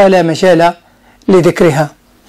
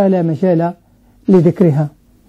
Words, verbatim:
لا مجال لذكرها.